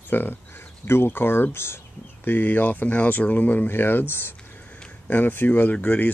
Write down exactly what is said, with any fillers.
uh, dual carbs, the Offenhauser aluminum heads, and a few other goodies.